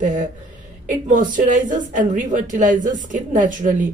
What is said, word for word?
सकते हैं। It moisturizes and revitalizes skin naturally.